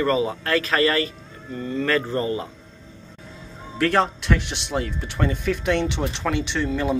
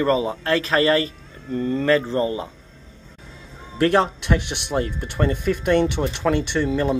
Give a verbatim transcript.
roller, aka med roller. Bigger texture sleeve between a fifteen to a twenty-two millimeter.